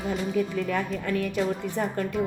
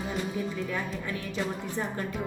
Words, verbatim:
घालून घेतलेले आहे आणि याच्यावरती झाकण ठेवून